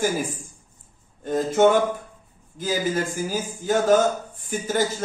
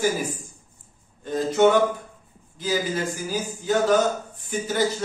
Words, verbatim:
e, çorap giyebilirsiniz ya da streç